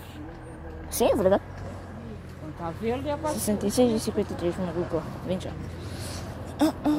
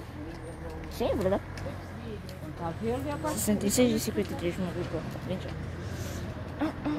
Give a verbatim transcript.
Sim, é verdade. Está verde, sessenta e seis e cinquenta e três, maluco. Vem já.